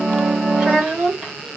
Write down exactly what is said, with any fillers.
Hello.